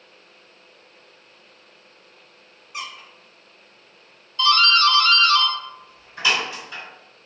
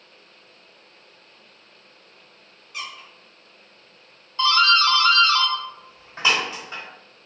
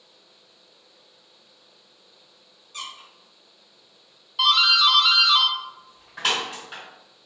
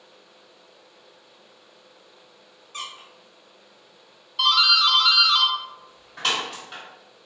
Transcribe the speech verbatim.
(no speech)